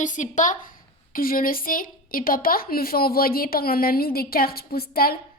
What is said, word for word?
ne sais pas que je le sais, et papa me fait envoyer par un ami des cartes postales.